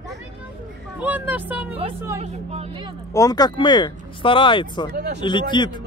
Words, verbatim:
Вон наш самый высокий. Он как мы, старается и летит.